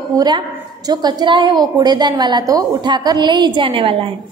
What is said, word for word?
पूरा जो कचरा है वो कूड़ेदान वाला तो उठाकर ले ही जाने वाला है।